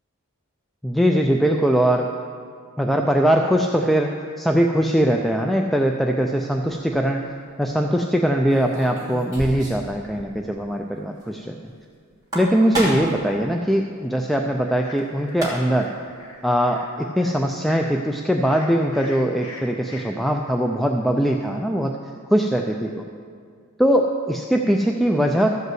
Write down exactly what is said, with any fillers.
जी, जी, जी, बिल्कुल और अगर परिवार खुश तो फिर सभी खुश ही रहते हैं, है ना? एक तर तरीके से संतुष्टिकरण अ, संतुष्टिकरण भी अपने आप को मिल ही जाता है कहीं न कहीं जब हमारे परिवार खुश रहते हैं। लेकिन मुझे ये बताइए ना कि जैसे आपने बताया कि उनके अंदर अ, इतनी समस्याएँ थी, तो उसके बाद भी उनका जो एक तरीके से स्वभाव था, वो बहुत बबली था, है ना? बहुत खुश रहती थी वो। तो इसके पीछे की वजह